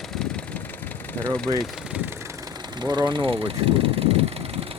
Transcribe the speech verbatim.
робити бороновочку.